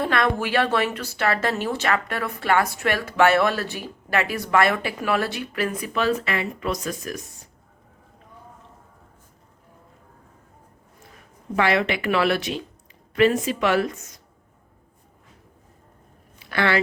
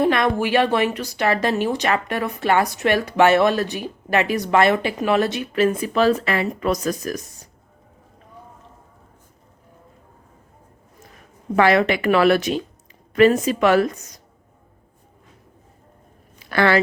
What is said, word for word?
Now we are going to start the new chapter of class twelfth biology, that is biotechnology principles and processes. Biotechnology principles and